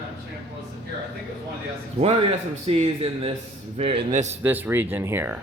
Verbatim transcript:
champ was here. I think it was one of the S M Cs. One of the S M Cs in this in this this region here.